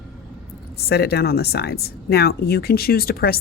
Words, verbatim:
Set it down on the sides. Now you can choose to press